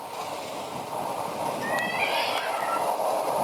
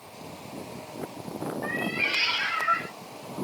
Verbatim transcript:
(no speech)